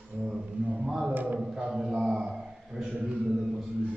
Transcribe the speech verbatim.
normal ca de la președintele Consiliului